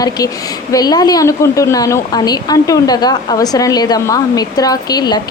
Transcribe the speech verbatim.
వారికి వెళ్ళాలి అనుకుంటున్నాను అని అంటూ ఉండగా, అవసరం లేదమ్మా, మిత్రాకి లక్కీ